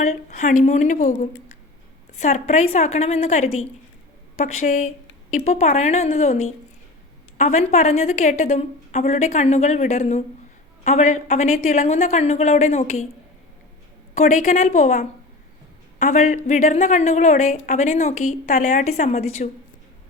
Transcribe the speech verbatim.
ഹണിമൂണിന് പോകും. സർപ്രൈസ് ആക്കണമെന്ന് കരുതി. പക്ഷേ ഇപ്പോൾ പറയണമെന്ന് തോന്നി. അവൻ പറഞ്ഞത് കേട്ടതും അവളുടെ കണ്ണുകൾ വിടർന്നു. അവൾ അവനെ തിളങ്ങുന്ന കണ്ണുകളോടെ നോക്കി. കൊടൈക്കനാൽ പോവാം. അവൾ വിടർന്ന കണ്ണുകളോടെ അവനെ നോക്കി തലയാട്ടി സമ്മതിച്ചു.